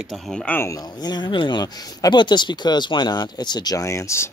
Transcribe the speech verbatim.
the home. I don't know. You know, I really don't know. I bought this because why not? It's a Giants.